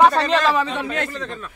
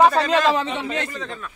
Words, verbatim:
পাশা নিয়ে যাবো আমি, তোর নিয়ে